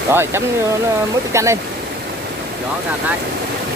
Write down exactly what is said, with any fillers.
Rồi chấm muối tiêu chanh đi. Gió ra cái.